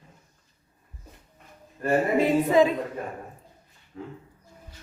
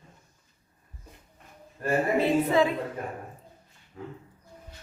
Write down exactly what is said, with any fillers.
മിക്സറി